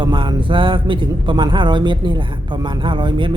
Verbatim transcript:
ประมาณสักไม่ถึงประมาณห้าร้อยเมตรนี่แหละฮะประมาณห้าร้อยเมตร